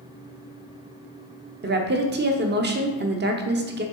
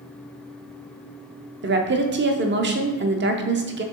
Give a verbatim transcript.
The rapidity of the motion and the darkness together